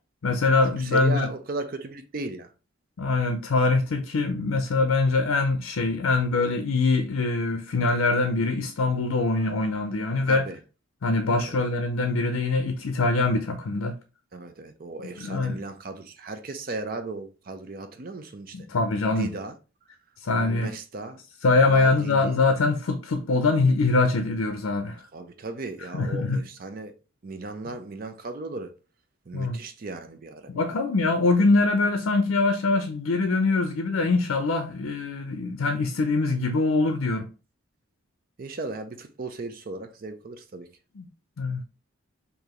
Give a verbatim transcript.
Mesela Serie A ben o kadar kötü bir lig değil ya. aynen tarihteki mesela bence en şey en böyle iyi e, finallerden biri İstanbul'da oyna- oynandı yani ve Tabii. hani Tabii. başrollerinden biri de yine İt- İtalyan bir takımdı. Evet evet. O efsane Yani, Milan kadrosu. Herkes sayar abi o kadroyu. Hatırlıyor musun işte? tabii canım. Dida, Yani Nesta, sayamayanı za- Maldini. zaten fut futboldan ih- ihraç ed- ediyoruz abi. Tabii tabii. Ya o efsane Milanlar, Milan kadroları Hı. müthişti yani bir ara. Bakalım ya o günlere böyle sanki yavaş yavaş geri dönüyoruz gibi de inşallah e, yani istediğimiz gibi o olur diyorum. İnşallah ya bir futbol seyircisi olarak zevk alırız tabii ki. Evet.